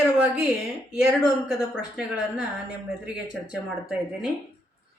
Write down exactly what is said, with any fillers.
ನೇರವಾಗಿ ಎರಡು ಅಂಕದ ಪ್ರಶ್ನೆಗಳನ್ನು ನಿಮ್ಮ ಎದುರಿಗೆ ಚರ್ಚೆ ಮಾಡ್ತಾ ಇದ್ದೀನಿ.